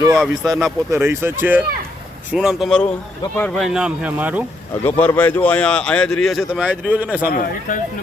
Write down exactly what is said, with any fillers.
જો આ વિસ્તારના પોતે રહીશ જ છે. શું નામ તમારું? ગફારભાઈ નામ છે મારું. ગફારભાઈ જો અહીંયા અહીંયા જ રહીએ છે. તમે અહીંયા જ રહ્યો છો ને સામે?